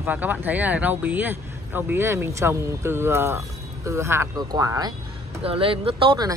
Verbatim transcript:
Và các bạn thấy là rau bí này, rau bí này mình trồng từ từ hạt của quả đấy, giờ lên rất tốt rồi này.